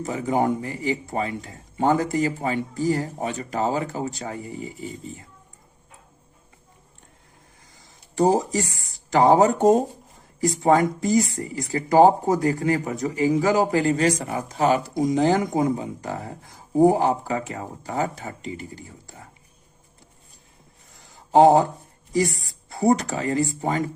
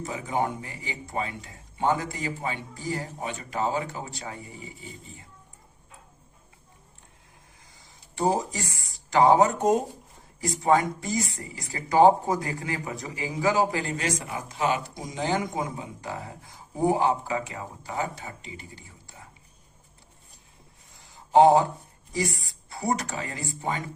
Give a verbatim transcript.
पर ग्राउंड में एक पॉइंट है, मान लेते ये पॉइंट P है और जो टावर का ऊंचाई है ये ए बी है। तो इस टावर को इस पॉइंट P से इसके टॉप को देखने पर जो एंगल ऑफ एलिवेशन अर्थात उन्नयन कोण बनता है वो आपका क्या होता है, थर्टी डिग्री होता है। और इस फुट का यानी इस पॉइंट